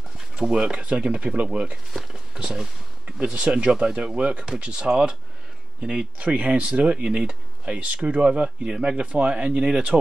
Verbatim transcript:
for work, so don't give them to people at work, because there's a certain job they do at work which is hard. You need three hands to do it. You need a screwdriver, you need a magnifier, and you need a tool.